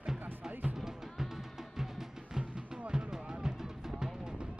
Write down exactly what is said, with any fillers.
Está casadísimo. No, no lo hagas, por favor.